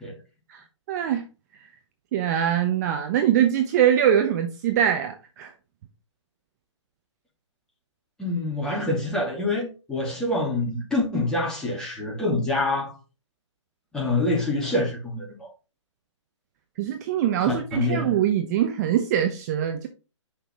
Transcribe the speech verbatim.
对。唉，天呐，那你对 GTA 六有什么期待呀？嗯，我还是很期待的，因为我希望更加写实，更加呃类似于现实中的这种可是听你描述 G T A 五场面。已经很写实了，就